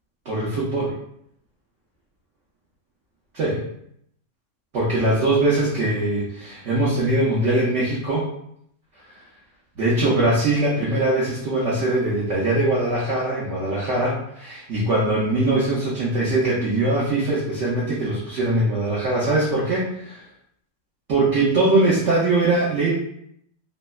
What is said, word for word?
por el fútbol. Sí, porque las dos veces que hemos tenido mundial en México, de hecho Brasil la primera vez estuvo en la sede de, de allá de Guadalajara, en Guadalajara, y cuando en mil novecientos ochenta y seis le pidió a la FIFA especialmente que los pusieran en Guadalajara, ¿sabes por qué? Porque todo el estadio era, le